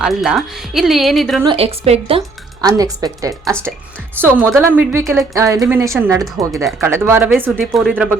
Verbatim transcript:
ಅಲ್ಲ. ಇಲ್ಲಿ ಏನಿದ್ರೂ ಎಕ್ಸ್ಪೆಕ್ಟ್ ದ ಅನ್ಎಕ್ಸ್ಪೆಕ್ಟೆಡ್ ಅಷ್ಟೇ. ಸೊ ಮೊದಲ ಮಿಡ್ ವೀಕ್ ಎಲಿಮಿನೇಷನ್ ನಡೆದು ಹೋಗಿದೆ. ಕಳೆದ ವಾರವೇ ಸುದೀಪ್ ಅವರು ಇದರ ಬಗ್ಗೆ